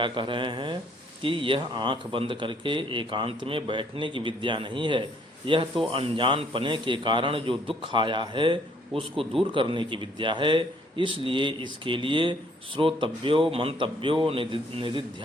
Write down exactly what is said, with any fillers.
क्या कह रहे हैं कि यह आंख बंद करके एकांत में बैठने की विद्या नहीं है, यह तो अनजानपने के कारण जो दुख आया है उसको दूर करने की विद्या है। इसलिए इसके लिए श्रोतव्यो मंतव्यो निदिध्या